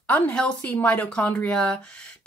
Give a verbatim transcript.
unhealthy mitochondria